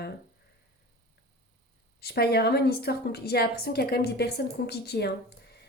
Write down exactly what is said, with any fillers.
je sais pas, il y a vraiment une histoire compliquée. J'ai l'impression qu'il y a quand même des personnes compliquées. Hein.